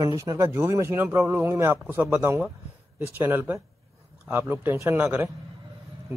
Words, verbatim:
Conditioner का जो भी मशीनों में प्रॉब्लम होंगी मैं आपको सब बताऊंगा इस चैनल पे, आप लोग टेंशन ना करें।